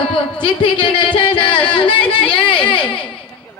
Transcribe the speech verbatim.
चिट्ठी केने छैन सुनै छियै।